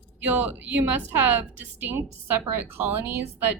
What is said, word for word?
You'll, you must have distinct separate colonies that